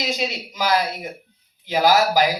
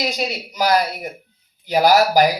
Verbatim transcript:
చేసేది మా ఎలా బయ